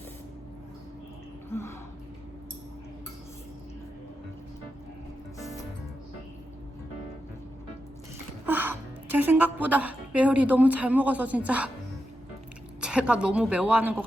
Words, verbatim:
아, 제 생각보다 레얼이 너무 잘 먹어서 진짜 제가 너무 매워하는 것